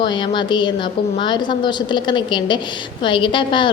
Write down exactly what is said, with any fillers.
പോയാൽ മതി എന്ന്. അപ്പോൾ ഉമ്മ ഒരു സന്തോഷത്തിലൊക്കെ നിൽക്കേണ്ടേ. വൈകിട്ടായപ്പോൾ